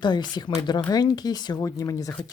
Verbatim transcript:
Вітаю всіх, мої дорогенькі. Сьогодні мені захотілося